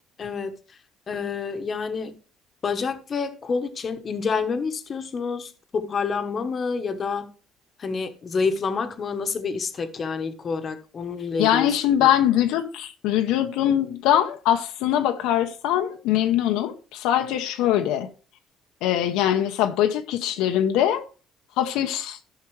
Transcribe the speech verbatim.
Evet. Eee, yani bacak ve kol için incelme mi istiyorsunuz? Toparlanma mı ya da hani zayıflamak mı? Nasıl bir istek yani ilk olarak onunla ilgili Yani şimdi sorayım. ben vücut vücudumdan aslına bakarsan memnunum. Sadece şöyle, e, yani mesela bacak içlerimde hafif